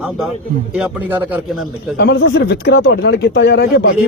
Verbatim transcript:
ਹੁੰਦਾ ਇਹ ਆਪਣੀ ਗੱਲ ਕਰਕੇ ਨਾ ਨਿਕਲ। ਐਮਐਲਏ ਸਾਹਿਬ ਸਿਰਫ ਵਿਤਕਰਾ ਤੁਹਾਡੇ ਨਾਲ ਕੀਤਾ ਜਾ ਰਿਹਾ ਕਿ ਬਾਕੀ